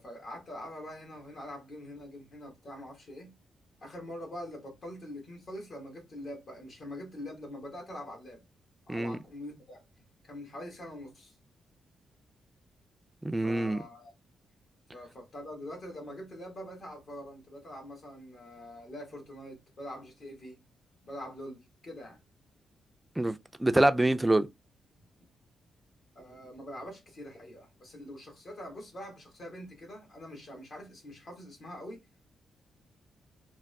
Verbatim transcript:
فقعدت العبها بقى هنا وهنا، العب جيم هنا جيم هنا بتاع معرفش ايه. اخر مره بقى اللي بطلت الاتنين خالص لما جبت اللاب بقى، مش لما جبت اللاب، لما بدات العب على اللاب او على امم الكمبيوتر يعني. كان من حوالي سنه ونص. ف امم ف- فبتاع ده دلوقتي لما جبت اللاب بقى بقيت العب فالورانت، بقيت العب مثلا آه، لا فورتنايت، بلعب جي تي اي في، بلعب لول كده يعني. بتلعب بمين في لول؟ أه ما بلعبهاش كتير الحقيقه، بس ال- والشخصيات انا بص بلعب بشخصيه بنت كده، انا مش مش عارف اسم، مش حافظ اسمها قوي.